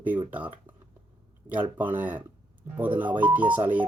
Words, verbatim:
விட்டார். யாழ்ப்பாண போதனா வைத்தியசாலையை